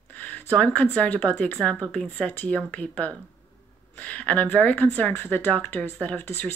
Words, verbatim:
So I'm concerned about the example being set to young people. And I'm very concerned for the doctors that have disrespected